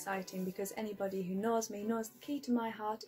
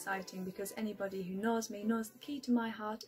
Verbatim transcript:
exciting because anybody who knows me knows the key to my heart